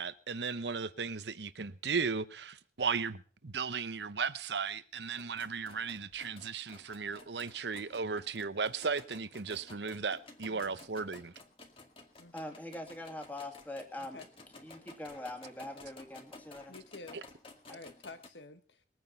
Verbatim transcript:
And then one of the things that you can do while you're building your website, and then whenever you're ready to transition from your Linktree over to your website, then you can just remove that U R L forwarding. Um, hey guys, I gotta hop off, but um, okay. You can keep going without me, but have a good weekend. See you later. You too. All right, talk soon.